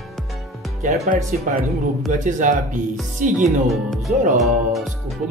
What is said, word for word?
Quer participar de um grupo do WhatsApp? Signos, horóscopo